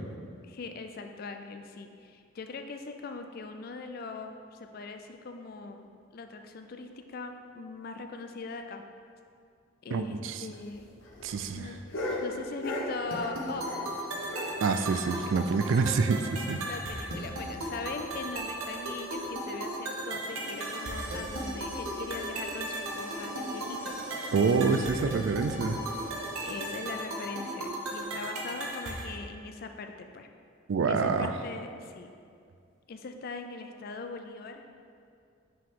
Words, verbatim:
Sí, exacto, Ángel, sí. Yo creo que ese es como que uno de los, se podría decir como la atracción turística más reconocida de acá. Mm, Este, sí, sí. no sé si has visto Up, Ah, sí, sí, la película sí, sí, sí. la película. Bueno, ¿sabes en donde están ellos que se ve hacia tope, que era como a donde él quería viajar con su esposa de viejito? Oh, es esa referencia. Esa es la referencia. Y está basada como que en esa parte, pues. Y esa Wow. parte, sí. Eso está en el estado Bolívar.